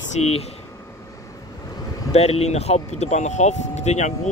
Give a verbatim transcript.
Berlin Hauptbahnhof, Gdynia